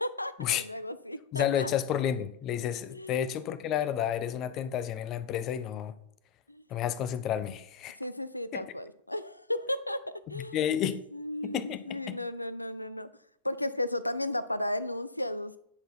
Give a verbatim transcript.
Uy, algo así. o sea, lo echas por lindo. Le dices, te echo porque la verdad eres una tentación en la empresa y no, no me dejas concentrarme. Sí, sí, sí, tal cual. Ok. Sí, no, no, no, no, no. Porque es que eso también da para denuncias.